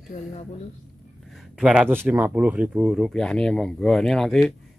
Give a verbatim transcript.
dua ratus lima puluh ribu rupiah nih, monggo. Ini nanti